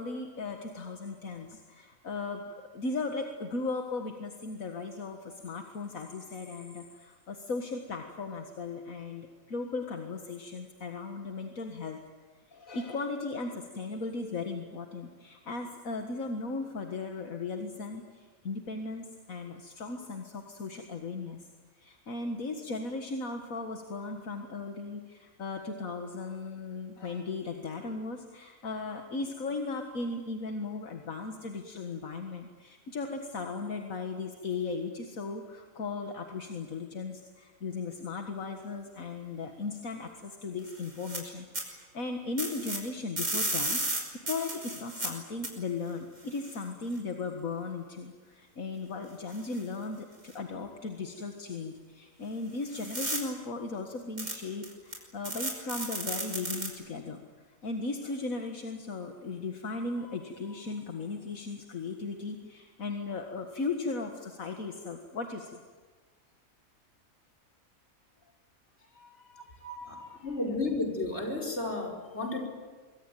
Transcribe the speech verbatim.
early uh, twenty tens. Uh, these are like grew up uh, witnessing the rise of uh, smartphones, as you said, and uh, a social platform as well, and global conversations around mental health. Equality and sustainability is very important, as uh, these are known for their realism, independence, and strong sense of social awareness. And this generation alpha was born from early uh, two thousand twenty, like that onwards, uh, is growing up in even more advanced digital environment, which are like surrounded by this A I, which is so called artificial intelligence, using the smart devices and uh, instant access to this information. And any generation before them, equality is not something they learn, it is something they were born into. And while Gen Z learned to adopt to digital change, and this generation of four is also being shaped uh, by from the very beginning together. And these two generations are redefining education, communications, creativity, and uh, future of society itself. What do you say? I agree with you. I just uh, wanted